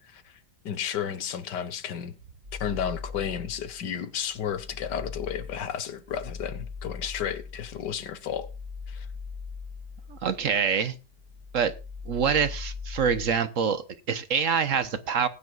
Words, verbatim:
insurance sometimes can turn down claims if you swerve to get out of the way of a hazard rather than going straight if it wasn't your fault. Okay, but what if, for example, if A I has the power